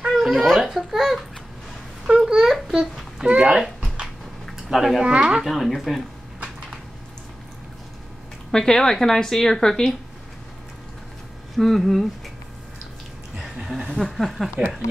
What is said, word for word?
Can you hold it? You got it? Thought I gotta put it deep down in your pen. Michaela, can I see your cookie? Mm-hmm. Yeah.